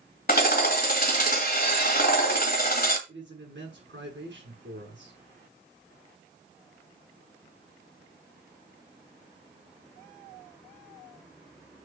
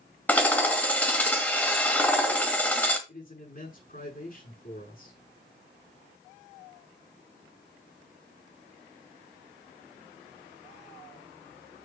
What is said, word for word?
It is an immense privation for us.